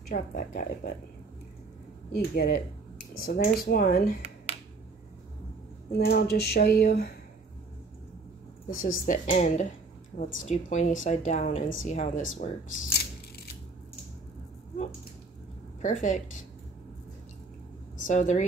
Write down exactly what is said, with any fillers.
drop that guy, but you get it. So there's one. And then I'll just show you, this is the end. Let's do pointy side down and see how this works. Oh, perfect. So the